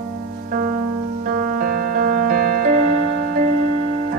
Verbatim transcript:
(no speech)